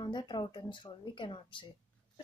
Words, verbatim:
On the Troughton's role, we cannot say.